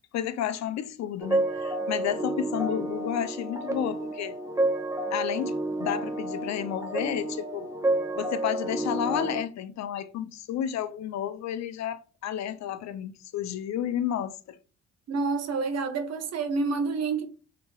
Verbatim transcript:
Coisa que eu acho um absurdo, né? Mas essa opção do Google eu achei muito boa, porque além de dar para pedir para remover, tipo, você pode deixar lá o alerta. Então, aí quando surge algum novo, ele já alerta lá para mim que surgiu e me mostra. Nossa, legal. Depois você me manda o link